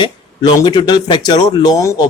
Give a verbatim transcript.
longitudinal fracture और long